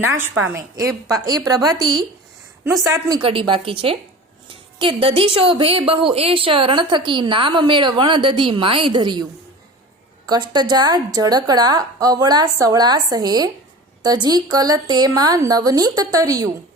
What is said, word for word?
નાશ પામે. એ એ પ્રભાતીનું સાતમી કડી બાકી છે કે દધી શોભે બહુ એશ રણ થકી નામ મેળ વણ દધી માય ધર્યું. કષ્ટજા જડકડા અવળા સવળા સહે તજી કલ તેમાં નવનીત તર્યું.